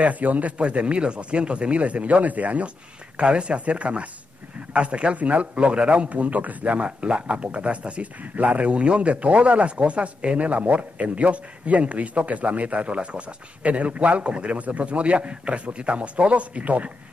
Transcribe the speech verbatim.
creación, después de miles o cientos de miles de millones de años, cada vez se acerca más, hasta que al final logrará un punto que se llama la apocatástasis, la reunión de todas las cosas en el amor en Dios y en Cristo, que es la meta de todas las cosas, en el cual, como diremos el próximo día, resucitamos todos y todo.